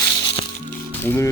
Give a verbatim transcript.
오늘